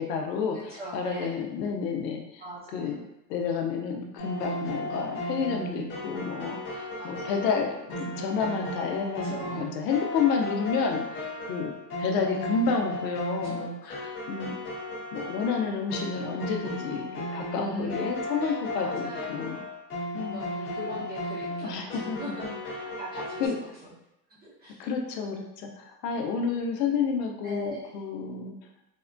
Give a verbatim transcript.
바로 그쵸. 네. 말하자면 네네네. 그 맞아요. 내려가면은 금방 뭐가 편의점도 있고 뭐 뭐 배달 무 전화만 다이얼만 어 그쵸. 저 핸드폰만 누르면 그 배달이 금방 오고요. 그쵸. 음 뭐 원하는 음식을 언제든지 이렇게 가까운 거리에 음 선물도 있고. 맞아요. 음. 너무 그런 게 그리고 좋죠. 다 가질 수 그 있어서. 그렇죠, 그렇죠. 아 오늘 선생님하고 네. 그